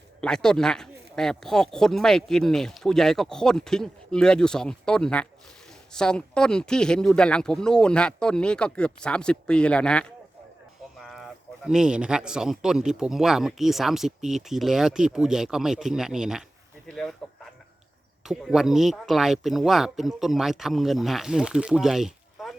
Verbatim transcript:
หลายต้นนะแต่พอคนไม่กินเนี่ยผู้ใหญ่ก็โค่นทิ้งเหลืออยู่สองต้นนะสองต้นที่เห็นอยู่ด้านหลังผมนู่นฮะต้นนี้ก็เกือบสามสิบปีแล้วนะนี่นะครับสองต้นที่ผมว่าเมื่อกี้สามสิบปีที่แล้วที่ผู้ใหญ่ก็ไม่ทิ้งนะนี่นะทุกวันนี้กลายเป็นว่าเป็นต้นไม้ทำเงินฮะนี่คือผู้ใหญ่